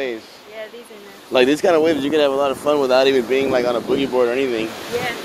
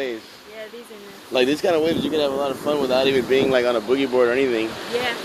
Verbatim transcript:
waves. Yeah, these are nice. Like this kind of waves, you can have a lot of fun without even being like on a boogie board or anything. Yeah.